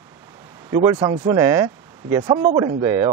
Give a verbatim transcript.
이걸 상순에 이게 삽목을 한 거예요.